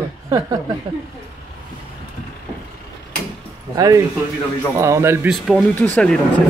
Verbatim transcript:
Allez, ah, on a le bus pour nous tout sali, donc c'est